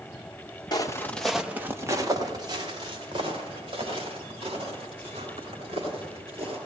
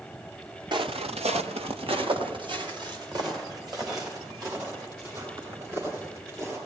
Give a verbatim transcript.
(no speech)